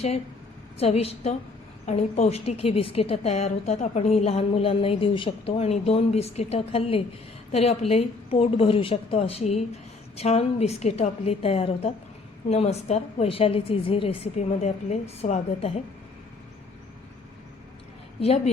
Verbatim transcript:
चविष्ट आणि पौष्टिक ही बिस्किटं तयार होतात. आपण ही लहान मुलांनाही देऊ शकतो आणि दोन बिस्किटं खाल्ली तरी आपले पोट भरू शकतो अशी छान बिस्किटं आपली तयार होतात. नमस्कार, वैशालीच इझी रेसिपीमध्ये आपले स्वागत आहे. या